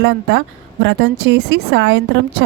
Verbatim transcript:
అంతా వ్రతం చేసి సాయంత్రం